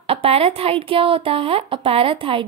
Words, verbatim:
अपैराथाइड क्या होता है? अपैराथाइड